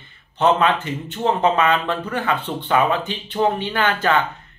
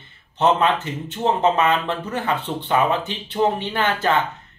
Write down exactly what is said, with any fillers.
พอมาถึงช่วงประมาณวันพฤหัสศุกร์เสาร์อาทิตย์ช่วงนี้น่าจะ